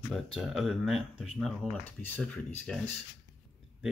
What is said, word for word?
But uh, other than that, there's not a whole lot to be said for these guys.